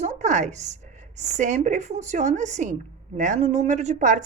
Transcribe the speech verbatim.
horizontais. Sempre funciona assim, né? No número de partes